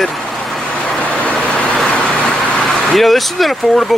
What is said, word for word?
You know, this is an affordable